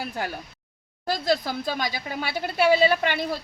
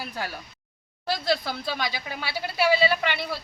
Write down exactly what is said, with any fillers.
झालं. तर जर समजा माझ्याकडे माझ्याकडे त्यावेळेला प्राणी होते